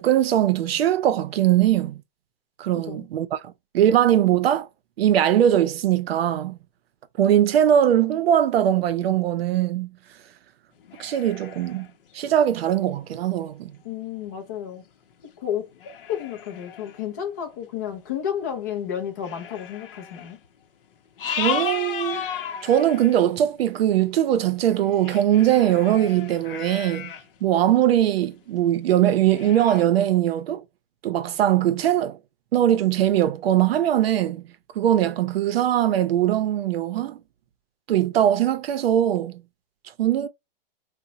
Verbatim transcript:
접근성이 더 쉬울 것 같기는 해요. 그런 뭔가 일반인보다 이미 알려져 있으니까 본인 채널을 홍보한다던가 이런 거는 확실히 조금 시작이 다른 것 같긴 하더라고요. 음, 맞아요. 그거 어떻게 생각하세요? 저 괜찮다고 그냥 긍정적인 면이 더 많다고 생각하시나요? 저는, 저는 근데 어차피 그 유튜브 자체도 경쟁의 영역이기 때문에 뭐 아무리 뭐 여매- 유- 유명한 연예인이어도 또 막상 그 채널이 좀 재미없거나 하면은 그거는 약간 그 사람의 노령 여하도 있다고 생각해서 저는